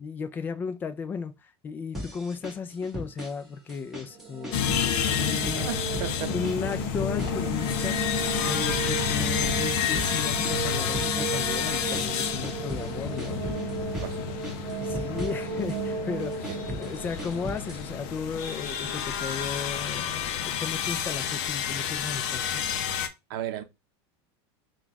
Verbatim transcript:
Y yo quería preguntarte, bueno, ¿y, y tú cómo estás haciendo? O sea, porque es eh, un acto altruista eh, que tú decidas propagar esa bandera me parece que es un acto de amor, ¿no? Sí, pero, o sea, ¿cómo haces? O sea, tú, eh, eso te todo, ¿cómo te instalaste tú? ¿Cómo te organizaste? A ver,